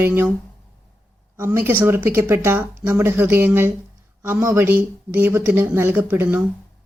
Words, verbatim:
കഴിഞ്ഞു. അമ്മയ്ക്ക് സമർപ്പിക്കപ്പെട്ട നമ്മുടെ ഹൃദയങ്ങൾ അമ്മ വഴി ദൈവത്തിന് നൽകപ്പെടുന്നു.